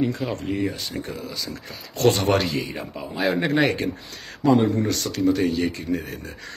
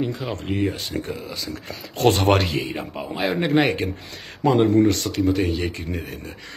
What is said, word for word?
ինքը ավելի ասենք ասենք խոզավարի է իրան պահում այո օրինակ նայեք են մանր մունր ստի մտեն երկիրներ են